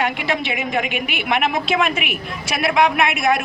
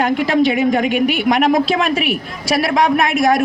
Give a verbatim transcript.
అంకితం చేయడం జరిగింది. మన ముఖ్యమంత్రి చంద్రబాబు నాయుడు గారు